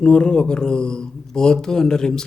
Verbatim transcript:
నూరు ఒకరు both and RIMS